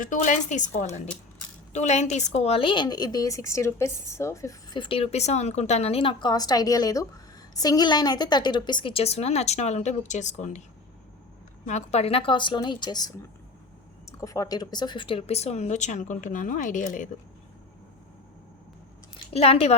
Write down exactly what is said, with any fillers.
Two lines తీసుకోవాలండి, two line తీసుకోవాలి. ఇది సిక్స్టీ రూపీస్ ఫిఫ్టీ రూపీస్ అనుకుంటానని, నాకు కాస్ట్ ఐడియా లేదు. సింగిల్ లైన్ అయితే థర్టీ రూపీస్కి ఇచ్చేస్తున్నాను. నచ్చిన వాళ్ళు ఉంటే బుక్ చేసుకోండి. నాకు పడిన కాస్ట్లోనే ఇచ్చేస్తున్నాను. ఒక ఫార్టీ రూపీస్ ఫిఫ్టీ రూపీస్ ఉండొచ్చు అనుకుంటున్నాను, ఐడియా లేదు. ఇలాంటి